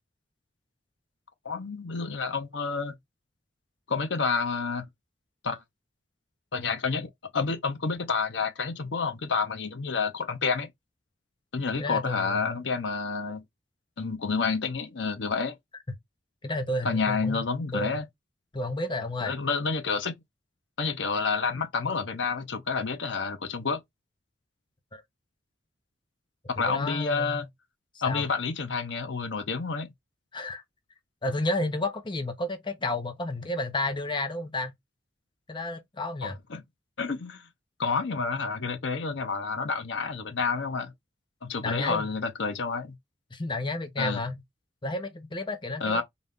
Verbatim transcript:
Có, ví dụ như là ông ờ, có mấy cái tòa mà tòa, tòa nhà cao nhất, ông biết ông có biết cái tòa nhà cao nhất Trung Quốc không, cái tòa mà nhìn giống như là cột anten ấy, giống như là cái Cái đó cột thì đó hả, tôi anten mà ừ, của người ngoài hành tinh ấy, ừ, kiểu vậy ấy. cái đó thì tôi Tòa tôi nhà nó cũng giống kiểu đấy tôi, ấy. tôi không biết rồi ông ơi. nó, nó như kiểu xích, nó như kiểu là landmark tám mốt ở Việt Nam ấy, chụp cái là biết đó hả của Trung Quốc. Hoặc Thì là cái ông đó đi ờ, ông đi sao? Vạn Lý Trường Thành nghe, ui nổi tiếng luôn đấy. Ờ, tôi nhớ thì Trung Quốc có cái gì mà có cái cái cầu mà có hình cái bàn tay đưa ra đúng không ta? Cái đó có không nhỉ? Có nhưng mà hả cái đấy, cái đấy nghe bảo là nó đạo nhái ở Việt Nam đấy không ạ, ông chụp cái Đạo đấy nhái, rồi người ta cười cho ấy. đạo nhái Việt Nam Ừ. hả? Tôi thấy mấy cái clip á kiểu nó thấy, Ừ.